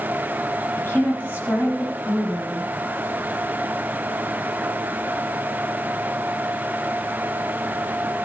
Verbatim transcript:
cannot describe it in a word.